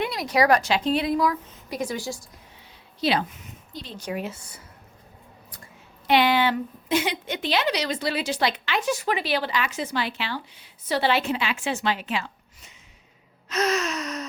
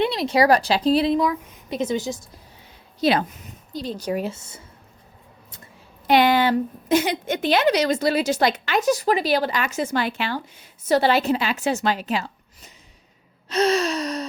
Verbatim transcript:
didn't even care about checking it anymore because it was just, you know, me being curious. And at the end of it, it was literally just like, I just want to be able to access my account so that I can access my account.